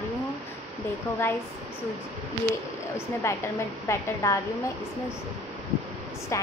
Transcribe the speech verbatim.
हूँ। देखो गाइस, ये इसमें बैटर में बैटर डाल रही हूँ मैं। इसमें स्टैंड